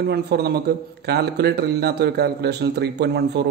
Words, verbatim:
one four നമുക്ക് calculator ഇല്ലാത്തൊരു കാൽക്കുലേഷനിൽ three point one four